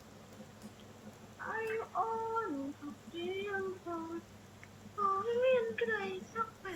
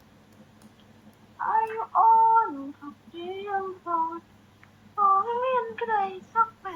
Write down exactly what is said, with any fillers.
อายุอ่อนทุกเรื่องโปรดขอให้เรียนก็ได้สักแป